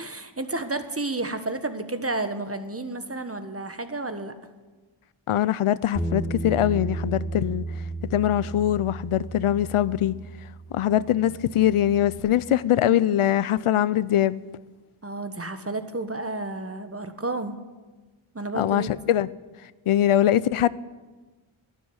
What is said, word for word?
انت حضرتي حفلات قبل كده لمغنيين مثلا ولا حاجة ولا لا؟ اه انا حضرت حفلات كتير قوي، يعني حضرت ال- لتامر عاشور وحضرت رامي صبري وحضرت الناس كتير يعني، بس نفسي احضر قوي الحفلة لعمرو دياب. اه دي حفلاته بقى بأرقام. ما انا او برضو عشان نفسي. كده يعني لو لقيتي حد